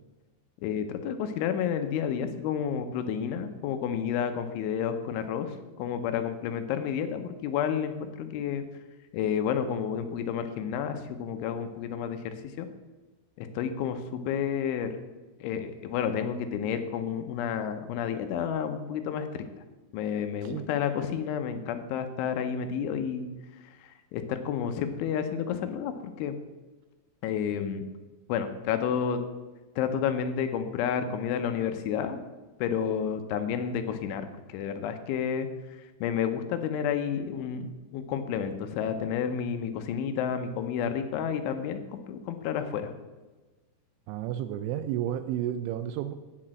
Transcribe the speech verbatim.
Eh, trato de cocinarme en el día a día, así como proteína, como comida, con fideos, con arroz, como para complementar mi dieta, porque igual encuentro que, eh, bueno, como voy un poquito más al gimnasio, como que hago un poquito más de ejercicio, estoy como súper, eh, bueno, tengo que tener como una, una dieta un poquito más estricta. Me, me gusta la cocina, me encanta estar ahí metido y estar como siempre haciendo cosas nuevas, porque eh, bueno, trato, trato también de comprar comida en la universidad, pero también de cocinar, porque de verdad es que me, me gusta tener ahí un, un complemento, o sea, tener mi, mi cocinita, mi comida rica y también comp- comprar afuera. Ah, súper bien. ¿Y vos, y de, de dónde sos vos?